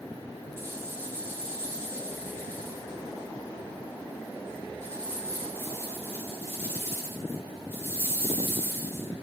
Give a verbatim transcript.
(no speech)